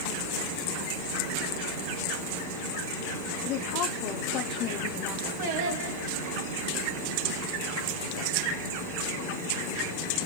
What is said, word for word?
It's awful fluctuating along the way.